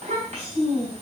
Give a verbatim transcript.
taxi.